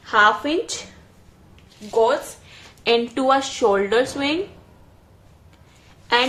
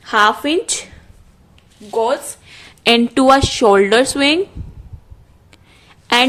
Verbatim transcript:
half inch goes into a shoulder swing, and